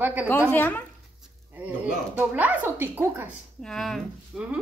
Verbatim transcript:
¿Cómo se llama? Eh, ¿Dobladas o ticucas? Ah. Uh-huh.